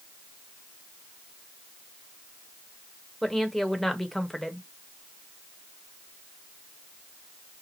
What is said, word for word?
But Anthea would not be comforted.